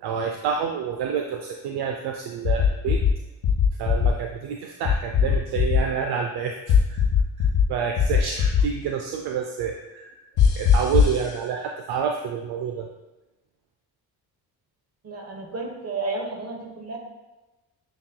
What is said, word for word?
او هيفتحوا، وغالبا كانوا ساكنين يعني في نفس البيت، فلما كانت بتيجي تفتح كانت دايما تلاقيني يعني قاعد على الباب ما كنتش تيجي كده الصبح، بس اتعودوا يعني عليها، حتى اتعرفت بالموضوع ده. لا انا كنت ايام الحضانه دي كلها